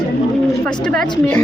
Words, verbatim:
first batch May